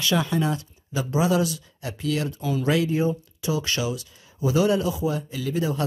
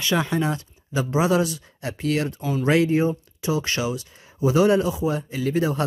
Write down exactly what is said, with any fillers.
شاحنات the brothers appeared on radio talk shows، وذول الأخوة اللي بدوا